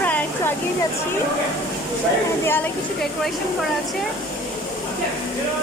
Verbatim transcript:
একটু আগিয়ে যাচ্ছি, দেয়ালে কিছু ডেকোরেশন করা আছে।